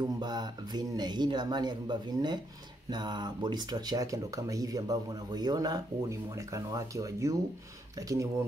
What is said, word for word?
vyumba vinne. Hii ni ramani ya vyumba vinne na body structure yake ndo kama hivi ambavyo unavyoiona. Huu ni muonekano wake wa juu, lakini huu